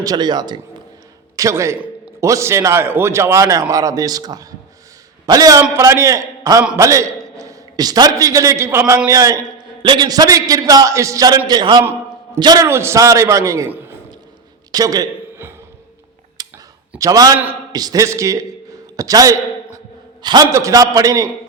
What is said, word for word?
चले जाते, क्योंकि वो सेना है, वो जवान है हमारा देश का। भले हम प्राणी हम भले इस धरती के लिए कृपा मांगने आए, लेकिन सभी कृपा इस चरण के हम जरूर उत्साह मांगेंगे, क्योंकि जवान इस देश की, चाहे हम तो किताब पढ़ी नहीं,